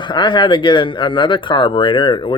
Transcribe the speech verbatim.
I had to get an, another carburetor, which